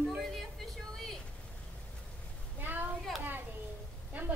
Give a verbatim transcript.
For the official week. Now, Daddy. Number